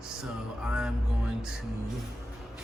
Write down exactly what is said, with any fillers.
So I'm going to